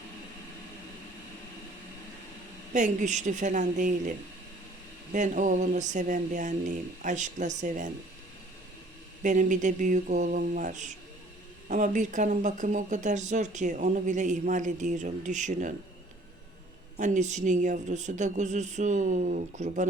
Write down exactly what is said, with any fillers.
Ben güçlü falan değilim. Ben oğlunu seven bir anneyim. Aşkla seven. Benim bir de büyük oğlum var. Ama bir kanın bakımı o kadar zor ki onu bile ihmal ediyorum. Düşünün. Annesinin yavrusu da kuzusu kurban